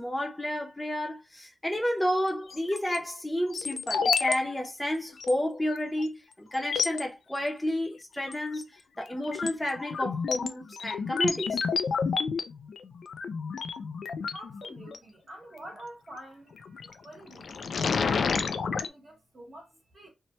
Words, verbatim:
small player prayer. And even though these acts seem simple, they carry a sense, hope, purity, and connection that quietly strengthens the emotional fabric of homes and communities. Absolutely. And what I find equally beautiful is how they give so much space.